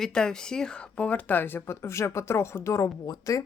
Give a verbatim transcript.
Вітаю всіх, повертаюся вже потроху до роботи.